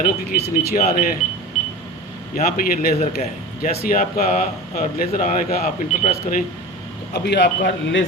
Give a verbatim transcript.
क्योंकि से नीचे आ रहे हैं, यहाँ पे ये लेज़र का है। जैसे ही आपका लेज़र आने का आप इंटर प्रेस करें तो अभी आपका लेज़र